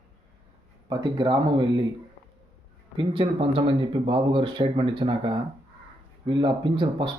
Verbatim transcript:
ప్రతి గ్రామం వెళ్ళి పింఛన్ పంచమని చెప్పి బాబు గారు స్టేట్మెంట్ ఇచ్చినాక వీళ్ళు ఆ పింఛన్ ఫస్ట్